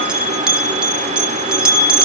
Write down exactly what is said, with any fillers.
(no speech)